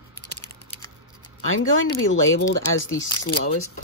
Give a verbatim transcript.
I'm going to be labeled as the slowest